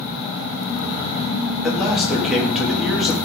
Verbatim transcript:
At last there came to the ears of